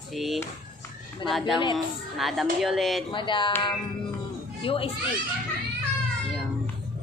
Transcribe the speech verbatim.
Si Madam Madam Violet. Madam U S A. Yung